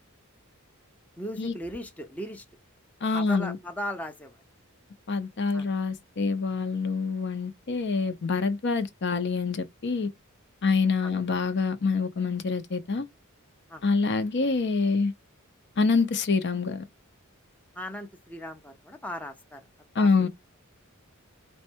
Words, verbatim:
ఈ music lyricist, lyricist పదాల ఆ! పదాలు రాసేవాడు. పద్దాలు ఆ! రాసేవాళ్ళు అంటే 'భరద్వాజ్ గాలి' అని చెప్పి ఆయన ఆ! బాగా మ ఒక మంచి రచయిత. ఆహా! అలాగే 'అనంత శ్రీరామ్' గారు. అనంత్ శ్రీరామ్ గారు కూడా బా రాస్తారు. ఆ! రాస్తుంటారు.